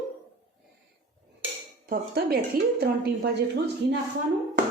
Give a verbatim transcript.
ફક્ત બે થી ત્રણ ટીમ્પા જેટલું જ ઘી નાખવાનું.